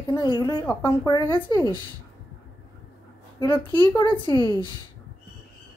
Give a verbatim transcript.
এখানে এগুলো অকাম করে রেখেছিস, এগুলো কি করেছিস?